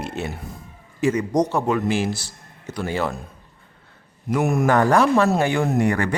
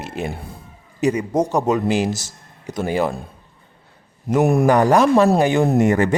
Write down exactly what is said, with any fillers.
irrevocable means ito na yon. Nung nalaman ngayon ni Rebecca